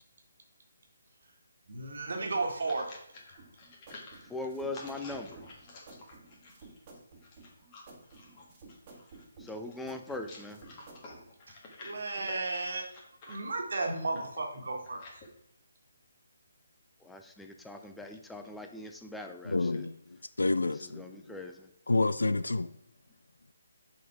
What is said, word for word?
Let me go with four. Four was my number. So who going first, man? Man, let that motherfucker go first. Watch nigga talking back. He talking like he in some battle rap uh, shit. Stay less. This is gonna be crazy. Who else in it too?